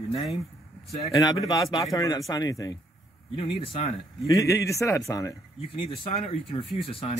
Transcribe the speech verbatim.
Your name, sex. And I've been advised by attorney not to sign anything. You don't need to sign it. You, can, you, you just said I had to sign it. You can either sign it or you can refuse to sign it.